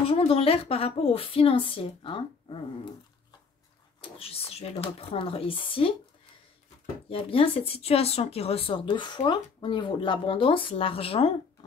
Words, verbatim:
Changement dans l'air par rapport au financier. Hein. Je vais le reprendre ici. Il y a bien cette situation qui ressort deux fois au niveau de l'abondance, l'argent.